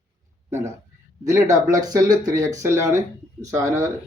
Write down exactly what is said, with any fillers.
എന്നല്ല ഇതിൽ double X L three X L ആണ് സാധനം